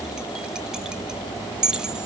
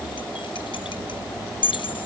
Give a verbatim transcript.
(no speech)